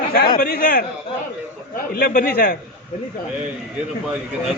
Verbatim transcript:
sir ಬನ್ನಿ sir ಇಲ್ಲೇ ಬನ್ನಿ ಸರ್ ಏನಪ್ಪ ಈಗ